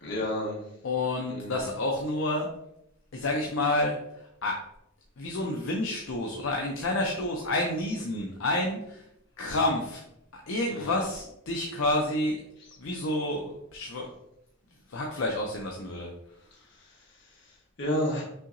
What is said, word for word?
Ja. Und das Mhm. auch nur, ich sage ich mal, ah, wie so ein Windstoß oder ein kleiner Stoß, ein Niesen, ein Krampf, Mhm. irgendwas dich quasi wie so Schw- Hackfleisch aussehen lassen würde. Ja,